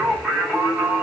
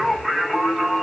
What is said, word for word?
(no speech)